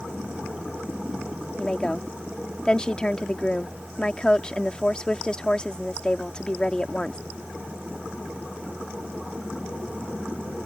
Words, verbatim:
You may go." Then she turned to the groom, my coach, and the four swiftest horses in the stable to be ready at once.